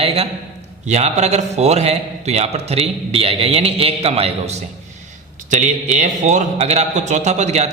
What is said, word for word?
आएगा, यहाँ पर अगर फोर है तो यहाँ पर थ्री डी आएगा, यानी एक कम आएगा उससे। तो चलिए ए फोर, अगर आपको चौथा पद ज्ञात